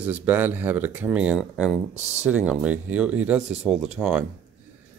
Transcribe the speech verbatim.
This bad habit of coming in and sitting on me. He, he does this all the time.